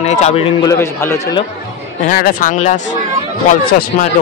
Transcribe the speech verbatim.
এই চা বিল্ডিংগুলো বেশ ভালো ছিল। এখানে একটা সানগ্লাস ফল চশমা